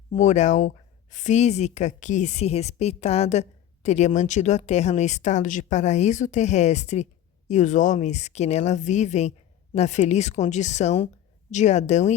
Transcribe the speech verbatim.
moral, física que, se respeitada, teria mantido a terra no estado de paraíso terrestre e os homens que nela vivem na feliz condição de Adão e